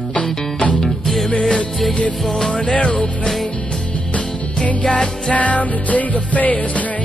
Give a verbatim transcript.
Give me a ticket for an aeroplane. Ain't got time to take a fast train.